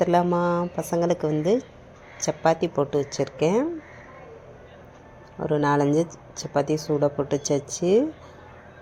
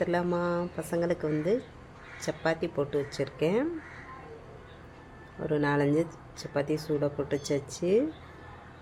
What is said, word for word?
பார்த்துலாமா. பசங்களுக்கு வந்து சப்பாத்தி போட்டு வச்சுருக்கேன். ஒரு நாலஞ்சு சப்பாத்தி சூடாக போட்டு வச்சாச்சு.